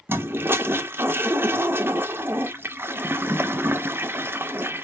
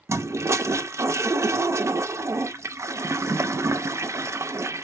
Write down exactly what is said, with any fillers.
(no speech)